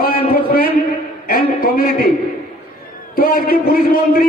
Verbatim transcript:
Enforcement and community. তো আজকে police মন্ত্রী